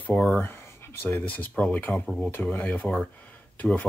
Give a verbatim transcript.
for, say this is probably comparable to an A F R two oh five.